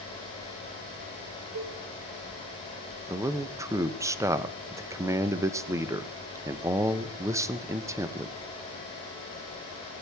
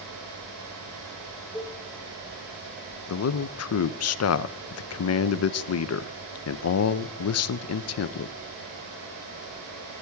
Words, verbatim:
The little troop stopped at the command of its leader, and all listened intently.